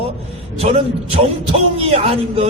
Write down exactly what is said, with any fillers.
저는 정통이 아닌 것